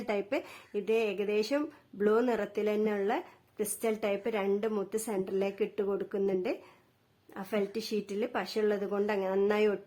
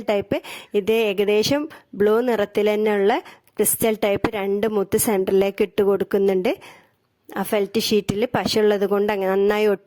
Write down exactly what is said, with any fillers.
Type ഇതേ ഏകദേശം blue നിറത്തിൽ തന്നെയുള്ള ക്രിസ്റ്റൽ ടൈപ്പ് രണ്ട് മുത്ത് സെന്ററിലേക്ക് ഇട്ട് കൊടുക്കുന്നുണ്ട്. ആ ഫെൽറ്റ് ഷീറ്റിൽ പശ ഉള്ളത് കൊണ്ട് നന്നായി